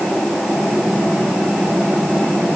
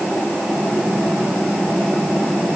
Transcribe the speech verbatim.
(no speech)